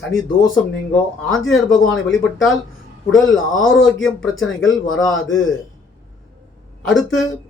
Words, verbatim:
சனி தோஷம் நீங்கும். ஆஞ்சநேயர் பகவானை வழிபட்டால் உடல் ஆரோக்கியம் பிரச்சனைகள் வராது. அடுத்து